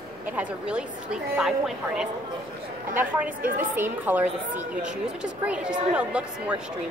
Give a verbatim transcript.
It has a really sleek five-point harness, and that harness is the same color as the seat you choose, which is great. It just, you know, looks more streamlined.